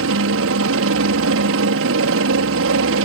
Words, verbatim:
(no speech)